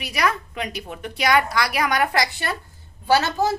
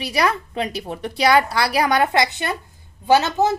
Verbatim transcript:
Three जा twenty four. तो क्या आ गया हमारा फ्रैक्शन वन अपॉन